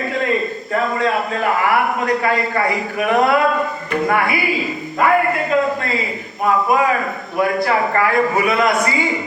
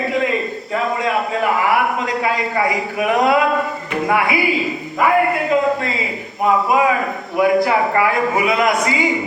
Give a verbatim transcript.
त्यामुळे आपल्याला आतमध्ये काय काही कळत नाही, काय ते कळत नाही. मग आपण वरच्या काय भुललासी